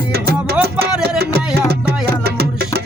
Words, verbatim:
হব পারের নায়া দয়াল মুর্শিদ